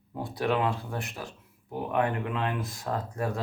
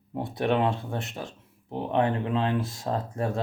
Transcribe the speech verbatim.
Muhterem arkadaşlar, bu aynı gün aynı saatlerde